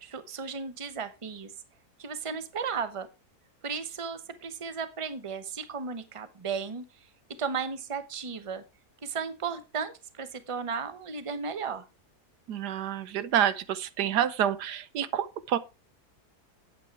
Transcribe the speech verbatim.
surgem desafios que você não esperava. Por isso, você precisa aprender a se comunicar bem e tomar iniciativa, que são importantes para se tornar um líder melhor. Ah, verdade, você tem razão. E como po